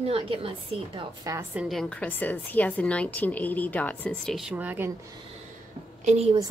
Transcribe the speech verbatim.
Not get my seatbelt fastened in Chris's. He has a nineteen eighty Datsun station wagon, and he was